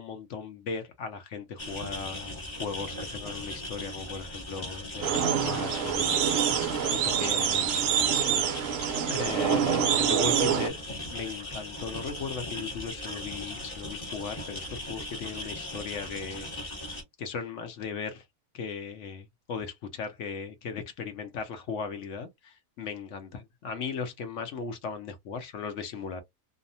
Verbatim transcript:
un montón ver a la gente jugar a juegos que tengan una historia, como por ejemplo eh, me encantó, no recuerdo a qué youtuber se lo vi, se lo vi jugar, pero estos juegos que tienen una historia que, que son más de ver que, o de escuchar que, que de experimentar la jugabilidad, me encantan. A mí los que más me gustaban de jugar son los de simular.